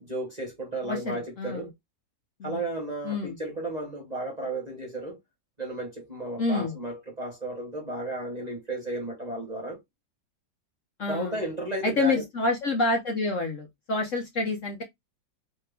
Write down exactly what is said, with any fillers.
Jokes యేసుకుంటా అలాగ బా వర్షాలు. ఆ! చెప్తారు. అలాగా నా హ్మ్. టీచర్లు కూడా నన్ను బాగా ప్రభావితం చేశారు. నేను మంచి మా హ్మ్. పాస్ మార్కులు పాస్ అవ్వడంతో బాగా నేను ఇన్‌ఫ్లూయెన్స్ అయ్యానన్నమాట వాళ్ళ ద్వారా. ఆ! తర్వాత ఇంటర్‌లో అయితే అయితే మీరు డాన్స్ సోషల్ బా చదివేవాళ్ళు. సోషల్ స్టడీస్ అంటే